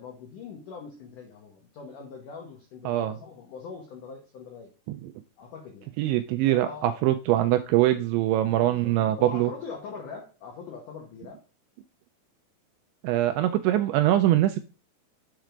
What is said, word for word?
موجودين طلعوا من اسكندريه عموما، طلعوا من الاندر جراوند واسكندريه، اه معظمهم معظمهم اسكندرانيه اسكندرانيه اعتقد يعني. كتير كتير، اه عفروت وعندك ويجز ومروان هو بابلو. عفروتو يعتبر راب، عفروتو يعتبر بيراب. آه انا كنت بحب، انا معظم الناس